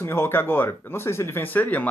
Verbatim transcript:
Mihawk agora. Eu não sei se ele venceria, mas